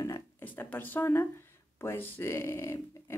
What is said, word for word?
Esta persona pues eh,